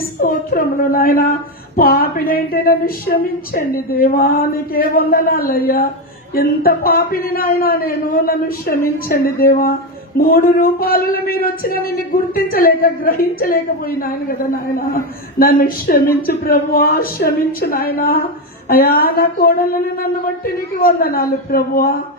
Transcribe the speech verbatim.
స్తోత్రములు నాయన. పాపినైతే నన్ను క్షమించండి దేవా, నీకే వందనాలయ్యా. ఎంత పాపిని నాయన నేను, నన్ను క్షమించండి దేవా. మూడు రూపాయలు మీరు వచ్చిన నిన్ను గుర్తించలేక గ్రహించలేకపోయినాను కదా నాయన, నన్ను క్షమించు ప్రభువా, క్షమించు నాయన. అయా నా కోడలను నన్ను బట్టి నీకు వందనాలు ప్రభువా.